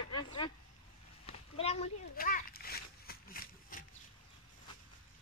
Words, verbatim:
ไปล้างมือที่อื่นก็ได้